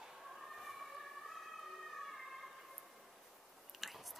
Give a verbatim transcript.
Ahí está.